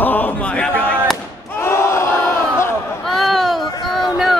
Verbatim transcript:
Oh my God.